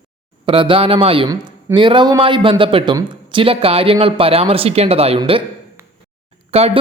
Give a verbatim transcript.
പ്രധാനമായും നിറവുമായി ബന്ധപ്പെട്ടും ചില കാര്യങ്ങൾ പരാമർശിക്കേണ്ടതായുണ്ട്. കടു